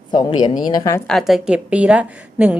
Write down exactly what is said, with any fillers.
สองเหรียญนี้นะคะอาจจะเก็บปีละหนึ่ง